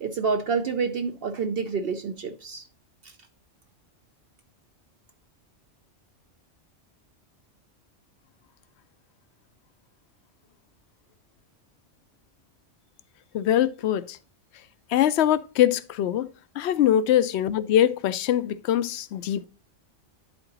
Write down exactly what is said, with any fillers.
It's about cultivating authentic relationships. Well put. As our kids grow, I have noticed, you know, their question becomes deep.